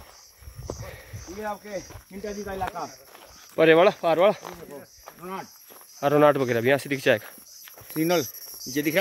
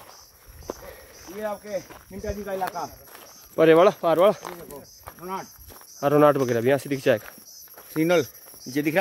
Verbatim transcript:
ये आपके मिंटा जी का इलाका परे वाला पार वाला अरुणाट वगैरह भी यहाँ से दिख जाएगा सिग्नल ये दिख